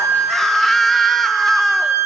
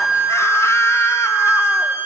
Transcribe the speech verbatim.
(no speech)